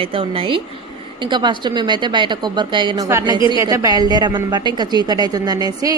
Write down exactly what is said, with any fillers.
అయితే ఉన్నాయి. ఇంకా ఫస్ట్ మేమైతే బయట కొబ్బరికాయ స్వర్ణగిరికి అయితే బయలుదేరామన్నమాట. ఇంకా చీకటి అవుతుంది అనేసి